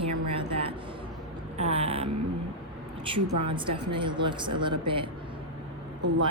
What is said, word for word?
camera that um, True Bronze definitely looks a little bit light.